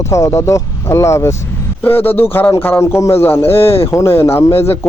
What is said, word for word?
দাদু আল্লাহ হাফেজ। এ দাদু খারান খারান কমে যান। এ শোনেন আমি যে